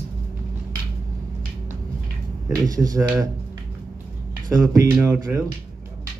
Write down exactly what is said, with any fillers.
This is a Filipino drill.